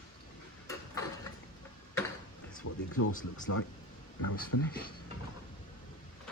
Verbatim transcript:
That's what the exhaust looks like. Now it's finished.